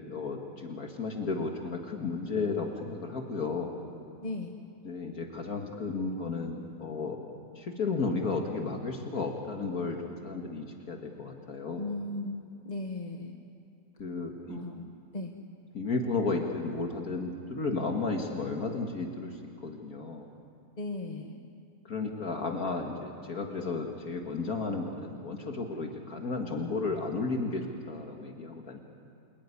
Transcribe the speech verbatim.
어 지금 말씀하신 대로 정말 큰 문제라고 생각을 하고요. 네. 근데 이제 가장 큰 거는 어 실제로는 우리가 어떻게 막을 수가 없다는 걸 좀 사람들이 인식해야 될 것 같아요. 음. 네. 그 이 아 네. 비밀번호가 있든 뭘 하든 뚫을 마음만 있으면 얼마든지 뚫을 수 있거든요. 네. 그러니까 아마 이제 제가 그래서 제일 권장하는 거는 원초적으로 이제 가능한 정보를 안 올리는 게 좋다라고 얘기하고 다니거든요.